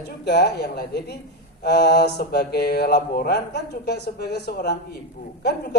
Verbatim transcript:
juga yang lain. Jadi uh, sebagai laporan kan juga sebagai seorang ibu kan juga